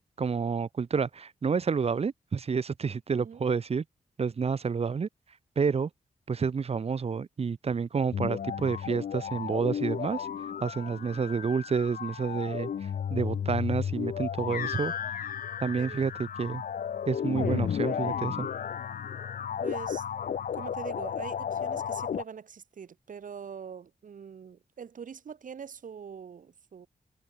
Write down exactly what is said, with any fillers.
como cultura. No es saludable, así eso te, te lo puedo decir, no es nada saludable, pero pues es muy famoso y también como para el tipo de fiestas en bodas y demás, hacen las mesas de dulces, mesas de, de botanas y meten todo eso. También fíjate que es muy buena opción, fíjate eso. Pues, como te digo, hay opciones que siempre van a existir, pero mm, el turismo tiene su, su